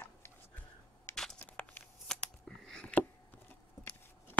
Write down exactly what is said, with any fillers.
(no speech)